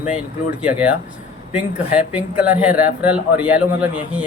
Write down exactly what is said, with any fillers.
में इंक्लूड किया गया। पिंक है, पिंक कलर है रेफरल और येलो मतलब यही है।